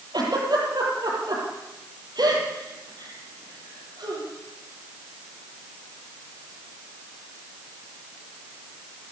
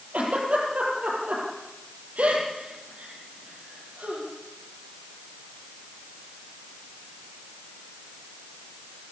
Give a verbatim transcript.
(no speech)